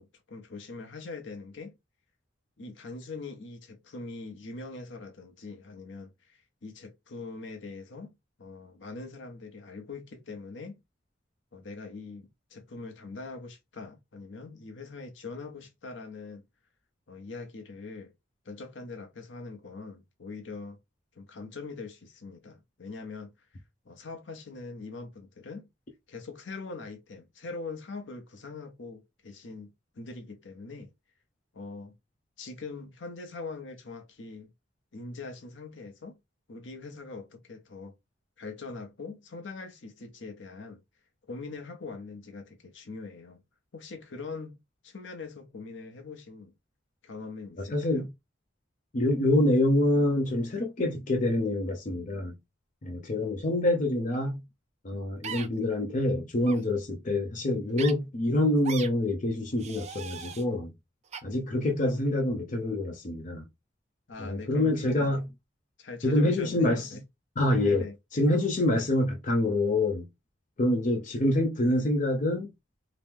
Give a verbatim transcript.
조금 조심을 하셔야 되는 게, 이 단순히 이 제품이 유명해서라든지 아니면 이 제품에 대해서 어, 많은 사람들이 알고 있기 때문에 어, 내가 이 제품을 담당하고 싶다, 아니면 이 회사에 지원하고 싶다라는 어, 이야기를 면접관들 앞에서 하는 건 오히려 좀 감점이 될 수 있습니다. 왜냐하면 어, 사업하시는 임원분들은 계속 새로운 아이템, 새로운 사업을 구상하고 계신 분들이기 때문에 어, 지금 현재 상황을 정확히 인지하신 상태에서 우리 회사가 어떻게 더 발전하고 성장할 수 있을지에 대한 고민을 하고 왔는지가 되게 중요해요. 혹시 그런 측면에서 고민을 해보신 경험은 있으세요? 사실 요, 요 내용은 좀 새롭게 듣게 되는 내용 같습니다. 어, 제가 뭐 선배들이나 어, 이런 분들한테 조언을 들었을 때 사실 이런, 이런 내용을 얘기해 주신 분이 없어가지고 아직 그렇게까지 생각은 못 해본 것 같습니다. 아, 어, 네, 그러면 제가 지금 해주신 말씀, 아, 예. 네. 지금 해주신 말씀을 바탕으로, 그럼 이제 지금 생, 드는 생각은